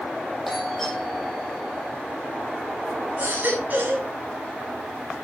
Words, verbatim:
(no speech)